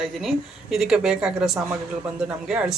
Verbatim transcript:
ಇದೀನಿ ಇದಕ್ಕೆ ಬೇಕಾಗಿರೋ ಸಾಮಗ್ರಿಗಳು ಬಂದು ನಮಗೆ